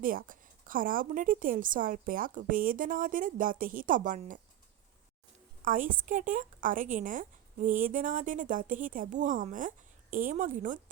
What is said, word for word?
දෙයක්. කරාබුනටි තෙල් ස්වල්පයක් වේදනා දෙන දතෙහි තබන්න. අයිස් කැටයක් අරගෙන වේදනා දෙන දතෙහි තැබුවාම ඒ මගිනුත්